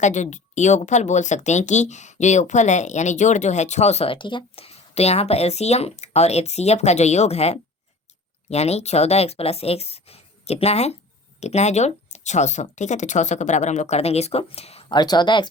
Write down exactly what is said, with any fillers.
का जो योगफल बोल सकते हैं कि जो योगफल है यानी जोड़ जो है छः सौ है, ठीक है। तो यहाँ पर एलसीएम और एचसीएफ का जो योग है यानी चौदह एक्स प्लस एक्स कितना है, कितना है जोड़ छः सौ, ठीक है। तो छः सौ के बराबर हम लोग कर देंगे इसको, और चौदह एक्स